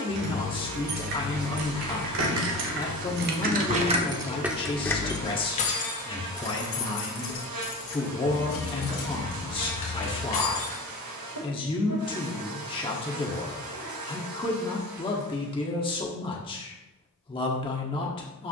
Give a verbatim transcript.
In our street I'm unkind, that from memory that I chase to rest, in quiet mind, to war and arms I fly. As you too shalt adore, I could not love thee, dear, so much, loved I not